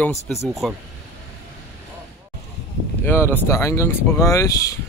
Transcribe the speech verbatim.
Museumsbesucher. Ja, das ist der Eingangsbereich.